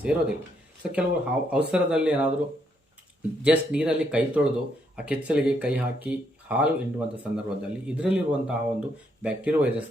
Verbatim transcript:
ಸೇರೋದಿಲ್ಲ. So ಕೆಲವು ಅವಸರದಲ್ಲಿ ಏನಾದರೂ ಜಸ್ಟ್ ನೀರಲ್ಲಿ ಕೈ ತೊಳೆದು ಆ ಕೆಚ್ಚಲಿಗೆ ಕೈ ಹಾಕಿ ಹಾಲು ಹಿಂಡುವಂಥ ಸಂದರ್ಭದಲ್ಲಿ ಇದರಲ್ಲಿರುವಂತಹ ಒಂದು ಬ್ಯಾಕ್ಟೀರಿಯಾ ವೈರಸ್